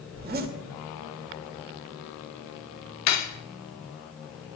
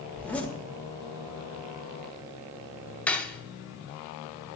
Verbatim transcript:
(no speech)